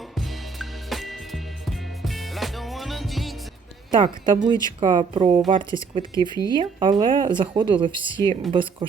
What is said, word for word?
Так, табличка про вартість квитків є, але заходили всі безкоштовно.